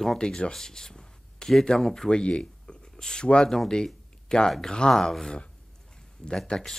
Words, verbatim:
grand exorcisme, qui est à employer soit dans des cas graves d'attaque